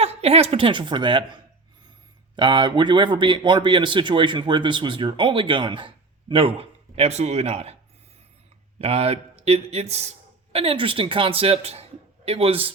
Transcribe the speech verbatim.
it has potential for that. Uh, would you ever be want to be in a situation where this was your only gun? No, absolutely not. Uh, it, it's an interesting concept. It was